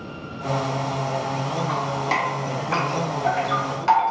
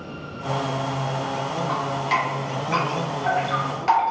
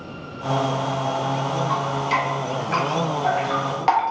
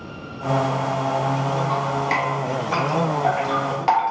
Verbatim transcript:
(no speech)